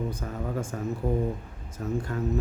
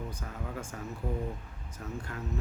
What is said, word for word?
สาวกสังโฆสังฆัง